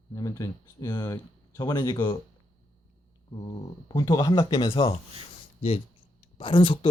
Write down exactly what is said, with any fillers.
왜냐면 좀 어, 저번에 이제 그, 그 본토가 함락되면서 이제 빠른 속도